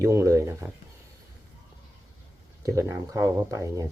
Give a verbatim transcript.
ยุ่งเลยนะครับเจอน้ำเข้าเข้าไปเนี่ย